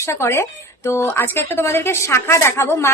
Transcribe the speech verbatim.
ব্যবসা করে। তো আজকে একটা তোমাদেরকে শাখা দেখাবো। মা